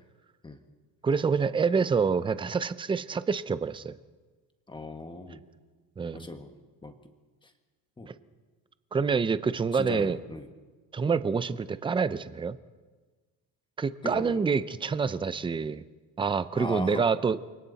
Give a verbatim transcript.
음. 그래서 그냥 앱에서 그냥 다 삭, 삭제, 삭제시켜버렸어요. 어, 네. 맞아요. 막, 어, 그러면 이제 그 중간에 진짜, 음. 정말 보고 싶을 때 깔아야 되잖아요. 그 까는 게 귀찮아서 다시. 아, 그리고 아. 내가 또